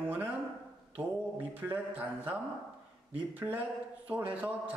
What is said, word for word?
경우는 도, 미 플랫, 단삼, 미 플랫, 솔 해서